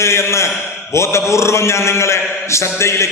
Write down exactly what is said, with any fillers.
എന്ന് ബോധപൂർവം ഞാൻ നിങ്ങളെ ശ്രദ്ധയിലേക്ക്